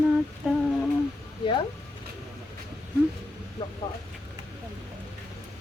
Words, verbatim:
Not, uh... Yeah? Hmm? Not far.